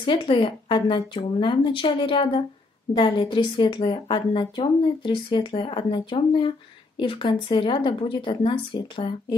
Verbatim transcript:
светлые, одна темная в начале ряда, далее три светлые, одна темная, три светлые, одна темная, и в конце ряда будет одна светлая.